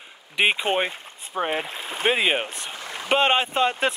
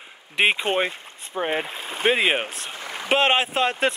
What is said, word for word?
decoy spread videos. But I thought this